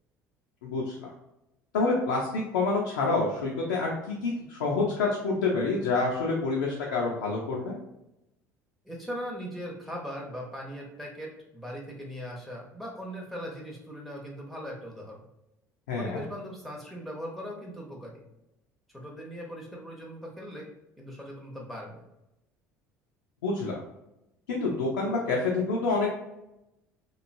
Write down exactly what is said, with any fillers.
বুঝলাম। তাহলে প্লাস্টিক কমানো ছাড়াও সৈকতে আর কি, কি সহজ কাজ করতে পারি যা আসলে পরিবেশটাকে আরো ভালো করবে? এছাড়া নিজের খাবার বা পানীয়ের প্যাকেট বাড়ি থেকে নিয়ে আসা বা অন্যের ফেলা জিনিস তুলে নেওয়া কিন্তু ভালো একটা উদাহরণ। হ্যাঁ, পরিবেশ বান্ধব সানস্ক্রিন ব্যবহার করাও কিন্তু উপকারী। ছোটদের নিয়ে পরিষ্কার পরিচ্ছন্নতা খেললে কিন্তু সচেতনতা বাড়বে। বুঝলাম। কিন্তু দোকান বা ক্যাফে থেকেও তো অনেক